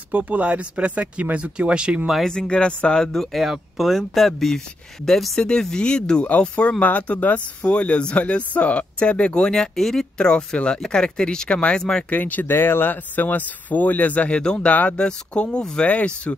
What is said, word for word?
populares para essa aqui, mas o que eu achei mais engraçado é a planta beef. Deve ser devido ao formato das folhas, olha só. Essa é a begônia eritrófila e a característica mais marcante dela são as folhas arredondadas com o verso